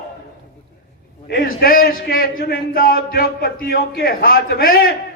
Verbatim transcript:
इस देश के चुनिंदा उद्योगपतियों के हाथ में